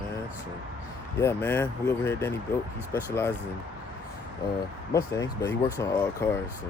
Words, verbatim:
Man, so yeah, man, we over here at Danny Built. He specializes in uh, Mustangs, but he works on all cars. So